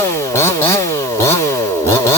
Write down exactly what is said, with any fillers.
(no speech)